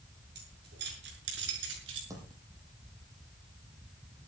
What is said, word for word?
(no speech)